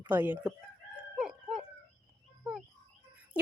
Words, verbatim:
พอยังคือ